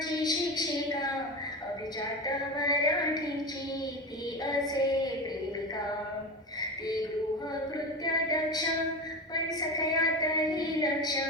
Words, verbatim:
शिक्षिका अभिजात मराठीची ती असे प्रेमिका, ती गृहकृत्य दक्ष पण सखयातही लक्ष